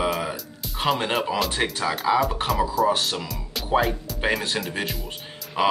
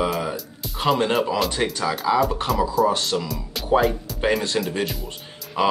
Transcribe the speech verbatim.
Uh, coming up on TikTok, I've come across some quite famous individuals.